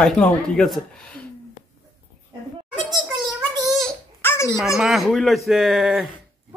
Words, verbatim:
খাই লওঁ ঠিক আছে মামা শুই লৈছে